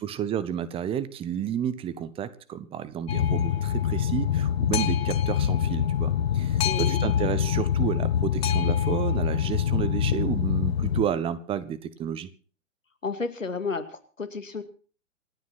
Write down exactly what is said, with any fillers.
Faut choisir du matériel qui limite les contacts, comme par exemple des robots très précis ou même des capteurs sans fil, tu vois? Toi, tu Oui. t'intéresses surtout à la protection de la faune, à la gestion des déchets ou mmh, plutôt à l'impact des technologies? En fait, c'est vraiment la protection